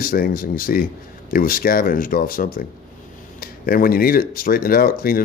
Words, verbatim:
things, and you see it was scavenged off something. And when you need it, straighten it out, clean it